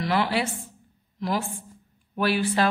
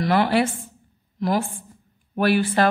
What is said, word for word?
ناقص نص ويساوي